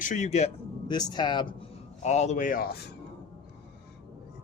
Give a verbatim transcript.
sure you get this tab all the way off.